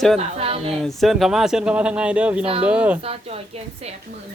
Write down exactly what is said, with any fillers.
เชิญเชิญเข้ามาเชิญเข้ามาทางในเด้อพี่น้องเด้อซอจอยแกงแซ่บมื้อ